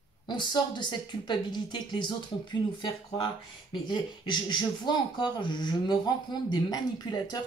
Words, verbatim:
On sort de cette culpabilité que les autres ont pu nous faire croire. Mais je, je vois encore, je me rends compte des manipulateurs